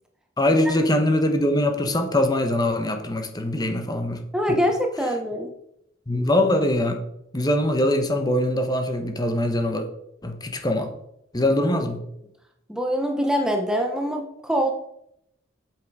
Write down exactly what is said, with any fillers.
Ayrıca kendime de bir dövme yaptırsam Tazmanya canavarını yaptırmak isterim. Bileğime falan böyle. Ha, gerçekten mi? Vallahi ya. Güzel olmaz. Ya da insanın boynunda falan şöyle bir Tazmanya canavarı. Küçük ama. Güzel durmaz mı? Boyunu bilemedim ama kol.